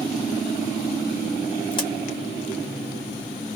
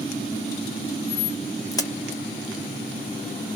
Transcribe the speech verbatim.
(no speech)